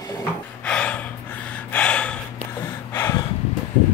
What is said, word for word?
(no speech)